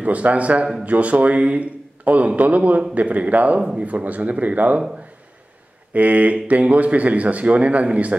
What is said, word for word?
Constanza, yo soy odontólogo de pregrado, mi formación de pregrado. Eh, tengo especialización en administración